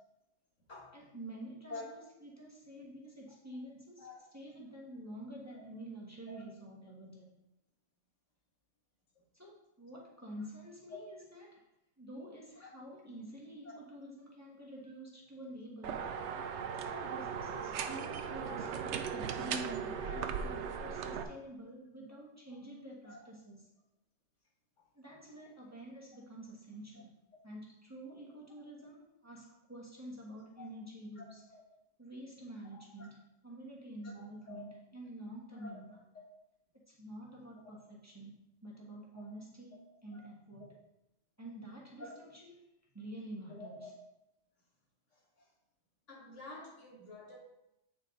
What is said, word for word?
And many travelers later say these experiences stay with them longer than any luxury resort ever did. So, what concerns me is that, though, is how easily ecotourism can be reduced to a label. It gives us people who justify continuing and call for sustainable without changing their practices. That's where awareness becomes essential. And true ecotourism asks questions about energy use, waste management, community involvement, and long term impact. It's not about perfection, but about honesty and effort. And that distinction really matters. I'm glad you brought up